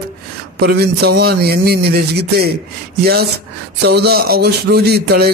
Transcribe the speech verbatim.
प्रवीण चव्हाण यांनी निलेश गीते यास चौदा ऑगस्ट रोजी तळे